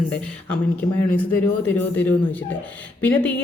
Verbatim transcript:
ഉണ്ട്. അമ്മ എനിക്ക് മയോണൈസ് തരുമോ തരുമോ തരുമോ എന്ന് ചോദിച്ചിട്ട്. പിന്നെ തീരെ